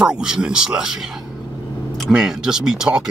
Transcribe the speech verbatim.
frozen and slushy. Man, just me talking.